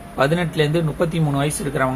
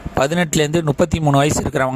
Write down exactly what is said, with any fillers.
பதினெட்டுலேருந்து முப்பத்தி மூணு வயசு இருக்கிறவங்க